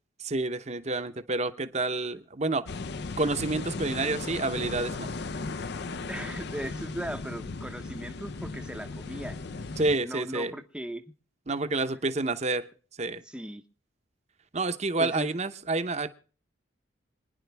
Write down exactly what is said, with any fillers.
Sí, definitivamente. Pero ¿qué tal? Bueno, conocimientos culinarios sí, habilidades no. Eso es la, pero conocimientos porque se la comían, Sí, no, sí, no sí. porque, No porque la supiesen hacer. Sí. sí, No, es que igual hay entonces, unas, hay una, hay-